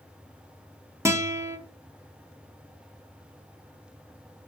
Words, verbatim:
(no speech)